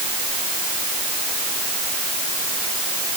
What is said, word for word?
(no speech)